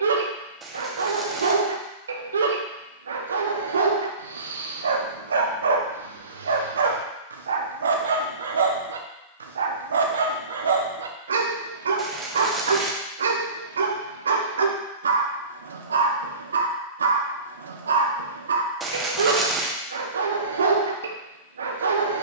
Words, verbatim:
(no speech)